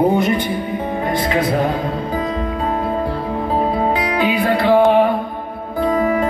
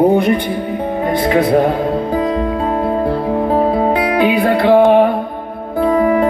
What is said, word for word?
Можете сказать и закат